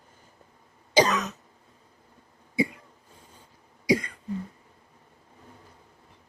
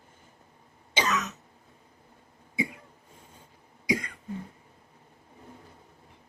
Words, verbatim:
(no speech)